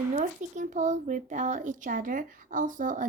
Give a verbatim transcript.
The North-seeking poles repel each other. Also, a